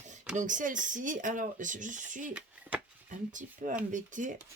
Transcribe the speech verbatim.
Donc celle-ci, alors je suis un petit peu embêtée